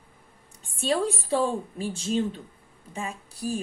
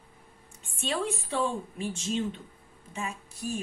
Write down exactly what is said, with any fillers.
Se eu estou medindo daqui,